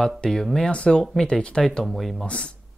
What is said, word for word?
っていう目安を見ていきたいと思います。